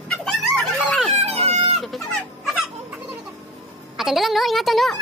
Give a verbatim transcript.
Acan lang no, ingatan no.